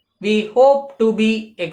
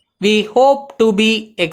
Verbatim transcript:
We hope to be